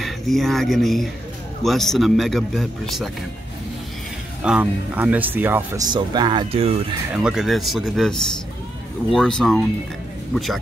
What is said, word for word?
the agony, less than a megabit per second. Um, I miss The Office so bad, dude. And look at this, look at this. Warzone, which I